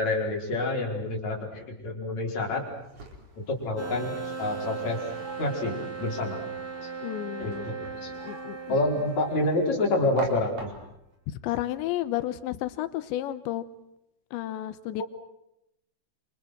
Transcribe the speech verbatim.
negara Indonesia yang memenuhi syarat memenuhi syarat untuk melakukan uh, self-vaksinasi bersama. Hmm. Gitu. Kalau Pak Lina itu semester berapa sekarang? Sekarang ini baru semester satu sih untuk uh, studi